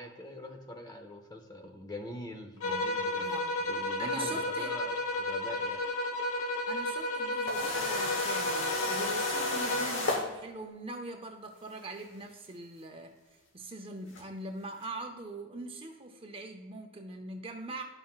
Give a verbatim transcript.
كده يروح يتفرج على المسلسل. جميل جميل بجد، بيبان انا عليه شفت بطريقه غباء يعني. انا شفت الجزء الاول والثاني والسيزون الثاني حلو، ناويه برضه اتفرج عليه بنفس ال- السيزون. أنا لما اقعد ونشوفه في العيد ممكن نجمع